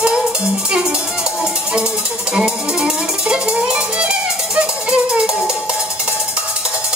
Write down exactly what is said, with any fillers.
(no speech)